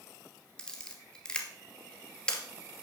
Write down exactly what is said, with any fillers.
(no speech)